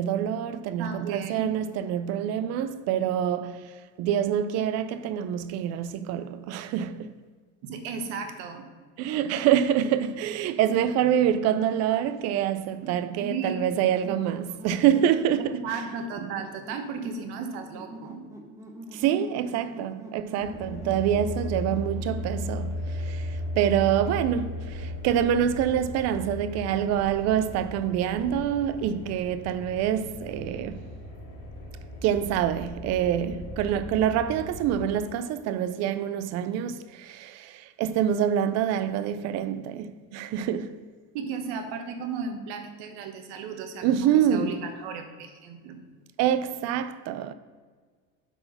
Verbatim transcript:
dolor, tener okay. complicaciones, tener problemas, pero Dios no quiera que tengamos que ir al psicólogo. Sí, exacto. Es mejor vivir con dolor que aceptar que sí. tal vez hay algo más. Exacto, total, total, porque si no estás loco. Sí, exacto, exacto. Todavía eso lleva mucho peso. Pero bueno, quedémonos con la esperanza de que algo, algo está cambiando y que tal vez, eh, quién sabe, eh, con, lo, con lo rápido que se mueven las cosas, tal vez ya en unos años estemos hablando de algo diferente. Y que sea parte como de un plan integral de salud, o sea, como uh-huh. que sea obligatorio, por ejemplo. Exacto.